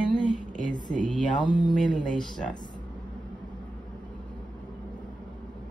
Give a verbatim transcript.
It's yummy-licious.